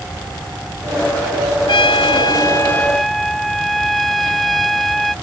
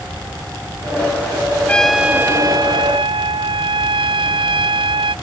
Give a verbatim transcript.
(no speech)